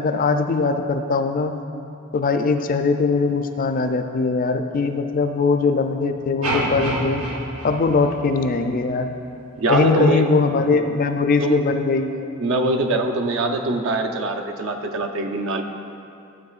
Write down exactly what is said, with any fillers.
अगर आज भी याद करता हूँ ना, तो भाई एक चेहरे पे मेरे मुस्कान आ जाती है यार, कि मतलब वो जो लम्हे थे, वो जो पल थे, अब वो लौट के नहीं आएंगे यार। याद कहीं है ना कहीं तुम्हें? वो हमारे मेमोरीज तुम में बन गई है। मैं वही तो कह रहा हूँ, तुम्हें याद है तुम टायर चला रहे थे, चलाते चलाते एक दिन नाली